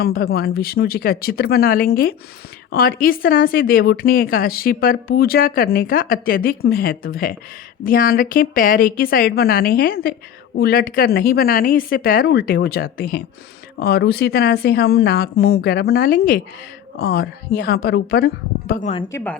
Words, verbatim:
हम भगवान विष्णु जी का चित्र बना लेंगे। और इस तरह से देवउठनी एकादशी पर पूजा करने का अत्यधिक महत्व है। ध्यान रखें, पैर एक ही साइड बनाने हैं, उलट कर नहीं बनाने, इससे पैर उल्टे हो जाते हैं। और उसी तरह से हम नाक मुंह वगैरह बना लेंगे और यहाँ पर ऊपर भगवान के बाल